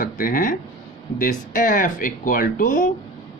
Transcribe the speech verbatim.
सकते हैं this f equal to